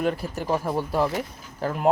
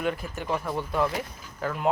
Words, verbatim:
এগুলোর ক্ষেত্রে কথা বলতে হবে, কারণ